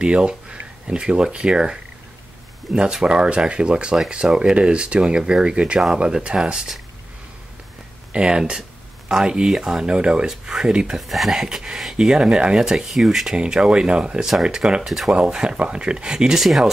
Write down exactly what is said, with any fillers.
deal. And if you look here, that's what ours actually looks like. So it is doing a very good job of the test. And I E on Nodo is pretty pathetic. You gotta admit, I mean, that's a huge change. Oh wait, no, sorry, it's going up to twelve out of one hundred. You just see how